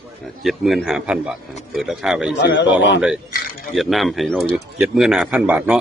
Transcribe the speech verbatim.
เจ็ดหมื่นห้าพันบาทเปิดราคาไปซื้อต่อรองได้เวียดนามให้เราอยู่เจ็ดหมื่นห้าพันบาทเนาะ